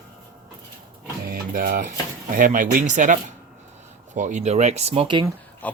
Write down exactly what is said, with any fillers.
And uh, I have my wing set up for indirect smoking. I'll